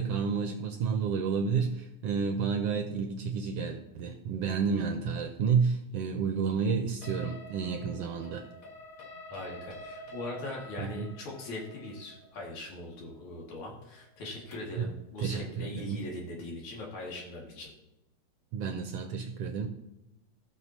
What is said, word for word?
Karnımın acıkmasından dolayı olabilir. Ee, bana gayet ilgi çekici geldi. Beğendim yani tarifini. Ee, uygulamayı istiyorum en yakın zamanda. Harika. Bu arada yani çok zevkli bir paylaşım oldu e, Doğan. Teşekkür ederim bu Teşekkür zevkle, ederim. ilgiyle dinlediğin için ve paylaşımların için. Ben de sana teşekkür ederim.